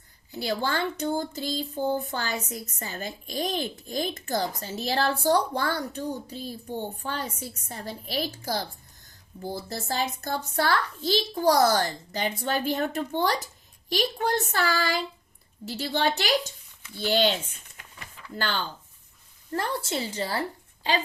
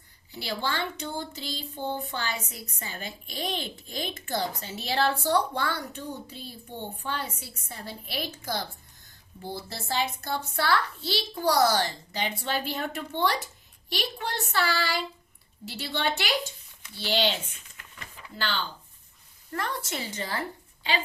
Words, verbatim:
And here one, two, three, four, five, six, seven, eight. eight curves. And here also one, two, three, four, five, six, seven, eight curves. Both the sides curves are equal. That's why we have to put equal sign. Did you got it? Yes. Now, now children,